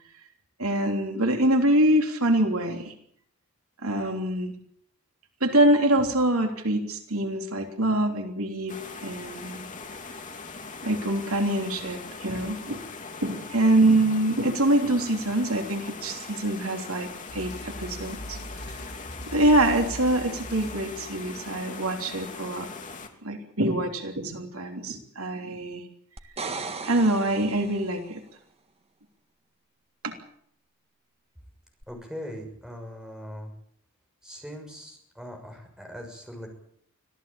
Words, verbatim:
and but in a very funny way. Um, but then it also treats themes like love and grief and like companionship, you know. And it's only two seasons. I think each season has like eight episodes. But yeah, it's a it's a pretty great series. I watch it a lot, like rewatch it sometimes. I I don't know. I, I really like it. Okay. Uh, seems uh, uh, as like